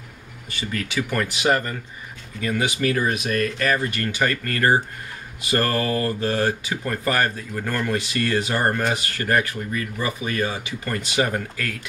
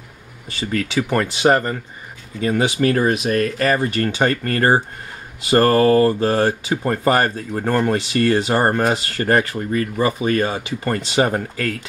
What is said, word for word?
It should be two point seven. Again, this meter is a averaging type meter, so the two point five that you would normally see as R M S should actually read roughly uh, two point seven eight.